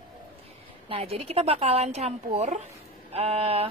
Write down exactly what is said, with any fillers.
Nah, jadi kita bakalan campur uh,